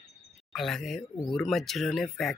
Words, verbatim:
అలాగే ఊరు మధ్యలోనే ఫ్యాక్టరీ